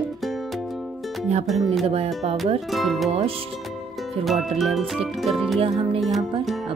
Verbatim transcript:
यहाँ पर हमने दबाया पावर, फिर वॉश, फिर वाटर लेवल सिलेक्ट कर लिया हमने यहाँ पर। अब